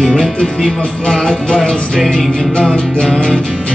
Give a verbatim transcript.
He rented him a flat while staying in London.